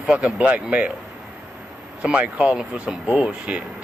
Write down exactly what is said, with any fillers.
fucking black male. Somebody calling for some bullshit.